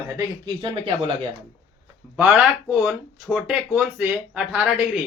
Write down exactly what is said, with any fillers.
है। देखिए क्वेश्चन में क्या बोला गया है, बड़ा कोण छोटे कोण से अठारह डिग्री